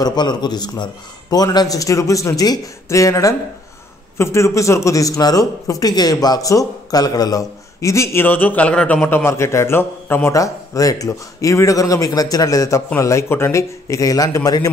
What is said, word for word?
రూపాయల వరకు తీసుకున్నారు. Two hundred and sixty rupees నుంచి three hundred and fifty rupees వరకు తీసుకున్నారు ఫిఫ్టీ కేజీ బాక్సు కలకడలో. ఇది ఈరోజు కలకడ టొమాటో మార్కెట్ యార్డ్లో టమోటా రేట్లు. ఈ వీడియో కనుక మీకు నచ్చినట్లయితే తప్పకుండా లైక్ కొట్టండి. ఇక ఇలాంటి మరిన్ని